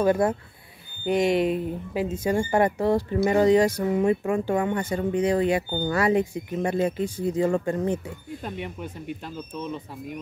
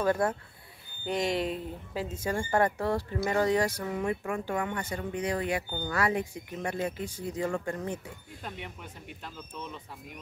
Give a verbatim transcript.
¿verdad? Eh, bendiciones para todos. Primero Dios, muy pronto vamos a hacer un video ya con Alex y Kimberly aquí, si Dios lo permite. Y también pues invitando a todos los amigos